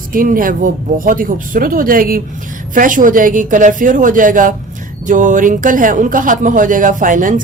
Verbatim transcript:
skin है वो बहुत ही खूबसूरत हो जाएगी, फ्रेश हो जाएगी, कलर फेयर हो जाएगा, जो रिंकल है उनका खात्मा हो जाएगा, फाइन लाइंस